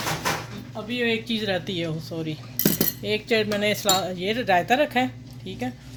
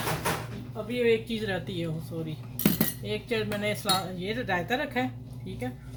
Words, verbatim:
अभी एक चीज़ रहती है, सॉरी, एक चीज़ मैंने ये रायता रखा है, ठीक है,